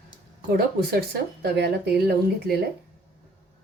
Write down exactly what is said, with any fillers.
थोडं पुसटसं तव्याला तेल लावून घेतलेलं आहे.